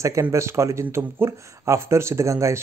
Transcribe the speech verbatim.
second best college in Tumkur after Siddhaganga Institute.